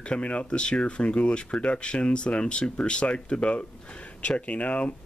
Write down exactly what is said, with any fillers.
coming out this year from Ghoulish Productions that I'm super psyched about checking out.